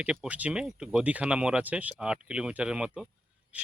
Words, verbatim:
থেকে পশ্চিমে একটু গদিখানা মোড় আছে আট কিলোমিটারের মতো।